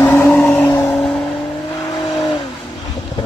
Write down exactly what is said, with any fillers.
(no speech)